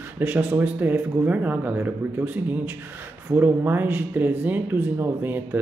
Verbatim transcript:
deixar só o S T F governar, galera, porque é o seguinte, foram mais de trezentos e noventa